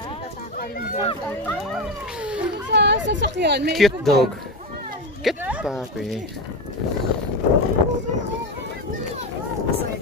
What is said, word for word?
Cute dog. Cute puppy.